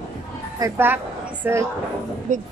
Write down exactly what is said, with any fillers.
My back is a big